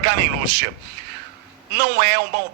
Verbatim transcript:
Carmen Lúcia, não é uma